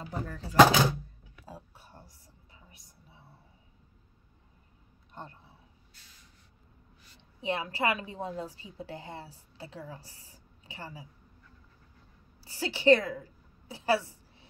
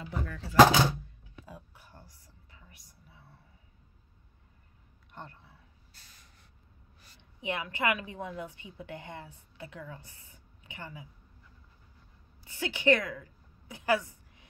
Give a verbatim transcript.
booger because I'm up close and personal. Hold on. Yeah, I'm trying to be one of those people that has the girls kind of secured. Because